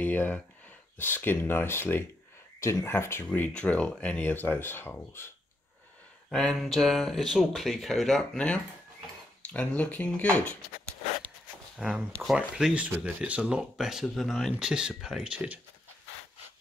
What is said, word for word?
the, uh, the skin nicely. Didn't have to re-drill any of those holes. And uh, it's all clecoed up now and looking good. I'm quite pleased with it. It's a lot better than I anticipated.